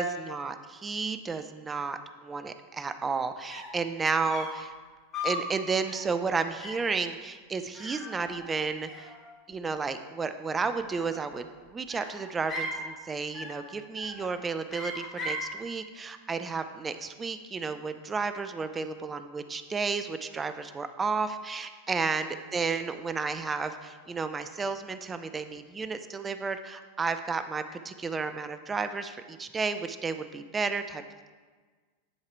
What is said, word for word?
does not. He does not want it at all. And now and and then so what I'm hearing is he's not even, you know, like what what I would do is I would reach out to the drivers and say, you know, give me your availability for next week. I'd have next week, you know, what drivers were available on which days, which drivers were off. And then when I have, you know, my salesmen tell me they need units delivered, I've got my particular amount of drivers for each day, which day would be better, type